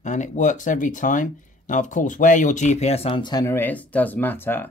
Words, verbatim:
and it works every time. Now, of course, where your G P S antenna is does matter.